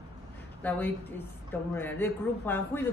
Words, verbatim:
那位等会儿这 group 反馈的。